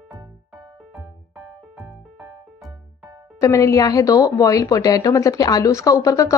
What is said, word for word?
पे मैंने लिया है दो बॉइल्ड पोटैटो, मतलब कि आलू, उसका ऊपर का